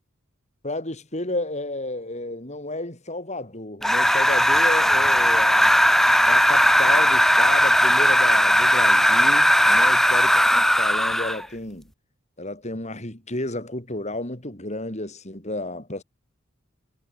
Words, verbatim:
Praia do Espelho é, é, não é em Salvador, né? Salvador é, é a capital do estado, a primeira da, do Brasil, né? Historicamente falando, ela tem, ela tem uma riqueza cultural muito grande assim, para